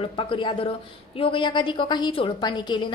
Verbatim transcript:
चोळप्पा करी आदर योग या गादी काही चोळप्पाने केले